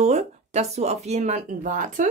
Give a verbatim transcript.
dass du auf jemanden wartest.